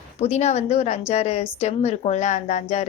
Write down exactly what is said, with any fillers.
புதினா வந்து ஒரு அஞ்சாறு ஸ்டெம் இருக்கும்ல, அந்த அஞ்சாறு